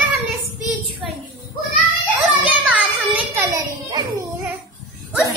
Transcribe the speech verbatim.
हमने स्पीच कर ली, उसके बाद हमने कलरिंग करनी है।